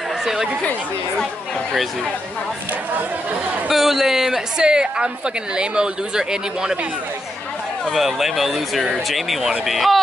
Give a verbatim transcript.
Say it like you're crazy. I'm crazy. Boo lame. Say I'm fucking lame-o loser Andy wannabe. I'm a lame-o loser Jamie wannabe. Oh.